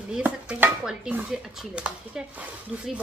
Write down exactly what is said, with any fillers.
ले सकते हैं, क्वालिटी मुझे अच्छी लगी। ठीक है, दूसरी